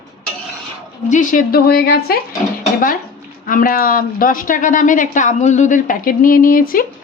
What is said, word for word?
সবজি সেদ্ধ হয়ে গেছে। এবার আমরা দশ টাকা দামের একটা আমুল দুধের প্যাকেট নিয়ে নিয়েছি।